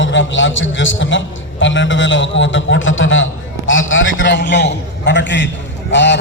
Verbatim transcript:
Programme launching చేసుకున్నాం. పన్నెండు వేల ఒక వంద కోట్లతోన ఆ కార్యక్రమంలో మనకి